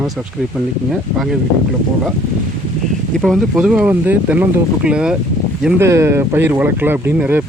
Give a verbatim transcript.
Subscribe பண்ணிக்கோங்க. வாங்க வீடியோக்குள்ளே போகலாம். இப்போ வந்து பொதுவாக வந்து தென்னந்தோப்புக்குள்ளே எந்த பயிர் வளர்க்கலாம் அப்படின்னு நிறைய